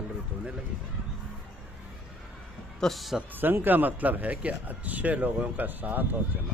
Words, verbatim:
जागृत होने लगेगा। तो सत्संग का मतलब है कि अच्छे लोगों का साथ और जमा